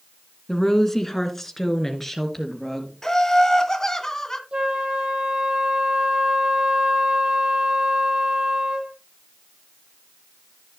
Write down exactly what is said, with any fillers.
The rosy hearthstone and sheltered rug.